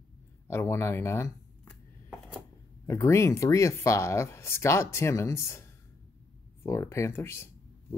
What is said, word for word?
out of one ninety-nine. A green, three of five, Scott Timmons, Florida Panthers.